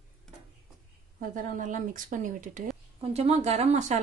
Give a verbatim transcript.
ஒரு தடவை நல்லா மிக்ஸ் பண்ணி விட்டுட்டு கொஞ்சமாக கரம் மசாலா